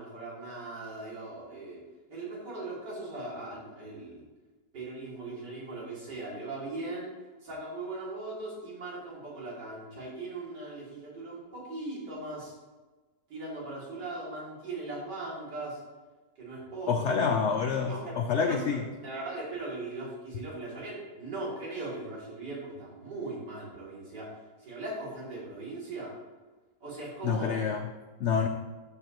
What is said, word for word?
mejorar nada, digo, eh, en el mejor de los casos a, a el peronismo, kirchnerismo, lo que sea, le va bien, saca muy buenos votos y marca un poco la cancha y tiene una legislatura un poquito más tirando para su lado, mantiene las bancas, que no es poco. Ojalá, boludo, ojalá que sí. La verdad que espero que Kicillof le vaya bien, no creo que le vaya bien porque está muy mal en provincia. Si hablas con gente de provincia, o sea, es como... No creo, no, no.